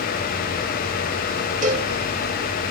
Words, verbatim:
(no speech)